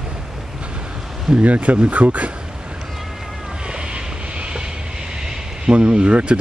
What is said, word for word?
You got Captain Cook. Monument was erected